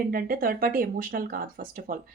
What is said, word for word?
ఏంటంటే third party emotional కాదు first of all.